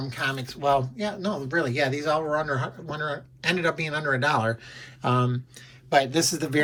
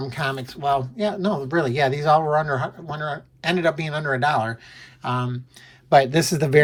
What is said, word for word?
comics. Well, yeah, no, really, yeah, these all were under, under ended up being under a dollar. Um, but this is the very